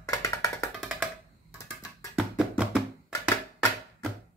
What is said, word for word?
(no speech)